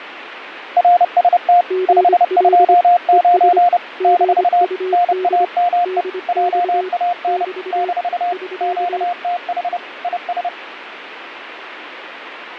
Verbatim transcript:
(no speech)